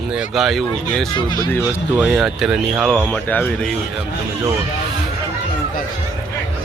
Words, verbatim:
ને ગાયું ભેંસું બધી વસ્તુ અહીંયા અત્યારે નિહાળવા માટે આવી રહ્યું છે. આમ તમે જુઓ